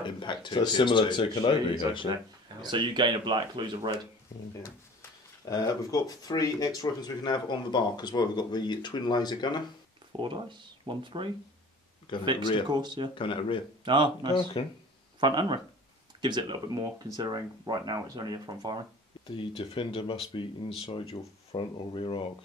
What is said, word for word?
Impact two. So similar to Kenobi, actually. Yeah. So you gain a black, lose a red. Yeah. Uh, we've got three extra weapons we can have on the bark as well. We've got the twin laser gunner. Four dice, one three. Going Fixed, out of, rear. of course, yeah. Going out of rear. Ah, nice. Okay. Front and rear. Gives it a little bit more, considering right now it's only a front firing. The defender must be inside your front or rear arc.